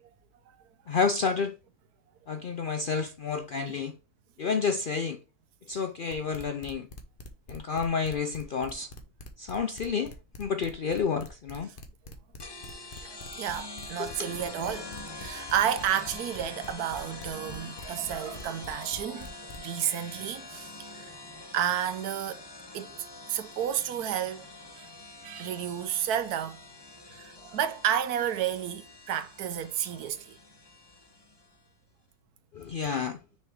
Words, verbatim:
I have started talking to myself more kindly. Even just saying, it's okay, you are learning, can calm my racing thoughts. Sounds silly, but it really works, you know. Yeah, not silly at all. I actually read about um, a self compassion recently, and uh, it's supposed to help reduce self doubt. But I never really practice it seriously. Yeah,